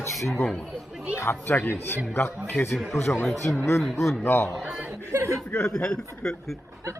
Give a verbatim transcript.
주인공 갑자기 심각해진 표정을 짓는구나. It's good, it's good.